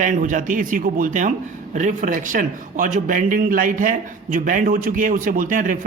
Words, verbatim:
Bend हो जाती है, इसी को बोलते हैं हम रिफ्रैक्शन। और जो बेंडिंग लाइट है, जो बेंड हो चुकी है, उसे बोलते हैं रिफ्रैक्शन।